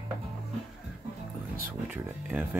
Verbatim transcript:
Go ahead and switch her to F